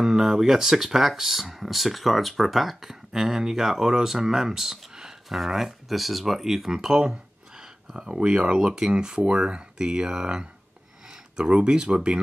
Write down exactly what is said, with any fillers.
And uh, we got six packs, six cards per pack, and you got autos and mems. All right, this is what you can pull. Uh, we are looking for the uh, the rubies would be nice.